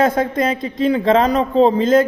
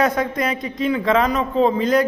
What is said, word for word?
सकते हैं कि किन घरानों को मिलेगी।